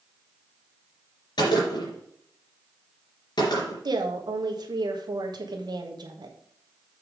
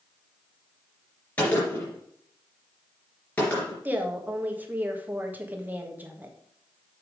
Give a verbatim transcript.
Still, only three or four took advantage of it.